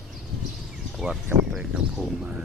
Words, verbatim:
គាត់ចាប់ទៅក្នុងភូមិ